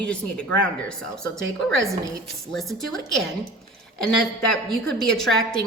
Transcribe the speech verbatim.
You just need to ground yourself. So take what resonates, listen to it again, and that, that you could be attracting